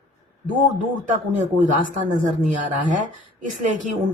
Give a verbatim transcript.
दूर दूर तक उन्हें कोई रास्ता नजर नहीं आ रहा है, इसलिए कि उन